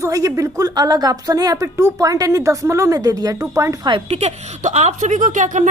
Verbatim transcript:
जो है ये बिल्कुल अलग ऑप्शन है, यहाँ पे टू पॉइंट यानी दशमलव में दे दिया टू पॉइंट फाइव। ठीक है, तो आप सभी को क्या करना है,